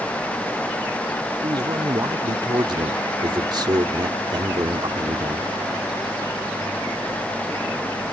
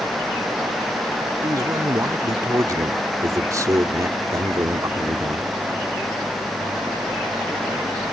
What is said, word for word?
Even wildly tolerant is absurd, yet then going up and down.